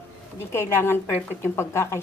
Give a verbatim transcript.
Hindi kailangan perfect yung pagkakay